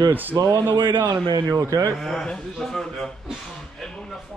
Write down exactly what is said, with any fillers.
Good. Slow on the way down, Emmanuel, okay?